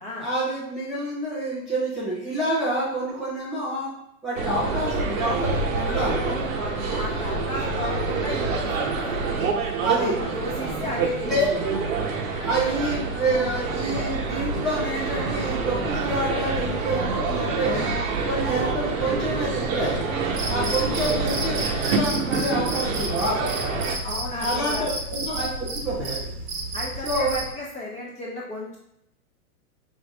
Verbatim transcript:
ఆ! అది మిగిలింది చిన్న చిన్నవి. ఇలాగా కొన్ని కొన్నేమో వాటికి అవకాశం డెవలప్ ఉండాలి. వాటి వాటికి అవకాశం లేకుండా ఇవ్వకూడదు. అది చూసేసి అడిగితే అది ఆహ్, ఈ దీంట్లో ఏంటంటే ఈ డబ్బులు వాడటానికి ఎక్కువ ఏమవుతుందంటే కొన్ని హెల్ప్ కొంచెమే తింటాయి. ఆ కొంచెం తిని తినడానికి మళ్ళీ అవకాశం రాదు. అవును. అలాంటి అవి వచ్చిపోతాయి. అవి సో చక్కగా బతికేస్తాయి. ఎందుకంటే చిన్న కొంచెం